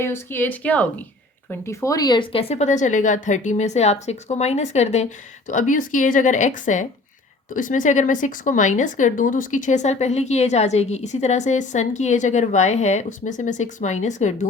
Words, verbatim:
उसकी एज क्या होगी, ट्वेंटी फोर ईयर्स। कैसे पता चलेगा, थर्टी में से आप सिक्स को माइनस कर दें। तो अभी उसकी एज अगर एक्स है तो इसमें से अगर मैं सिक्स को माइनस कर दूं तो उसकी छः साल पहले की एज आ जाएगी। इसी तरह से सन की एज अगर वाई है उसमें से मैं सिक्स माइनस कर दूं